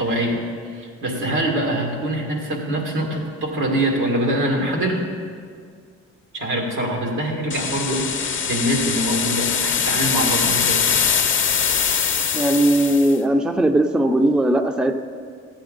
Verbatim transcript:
طبيعية. بس هل بقى هتكون احنا لسه في نفس نقطة الطفرة ديت ولا بدأنا ننحدر؟ مش عارف بصراحة، بس ده هيرجع برضه للناس اللي موجودة هتتعامل مع الوضع ازاي. يعني انا مش عارف ان يبقى لسه موجودين ولا لا ساعتها.